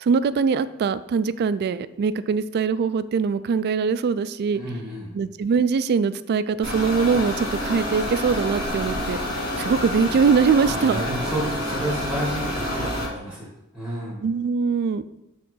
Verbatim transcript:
その方に合った短時間で明確に伝える方法っていうのも考えられそうだし、うんうん。あの、自分自身の伝え方そのものもちょっと変えていけそうだなって思って、すごく勉強になりましあ、いや、た。でもそうですね。それは素晴らしいことだと思います。うーん。うーん。